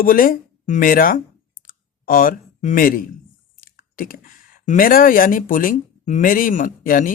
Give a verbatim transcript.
बोले मेरा और मेरी, ठीक है। मेरा यानी पुल्लिंग, मेरी यानी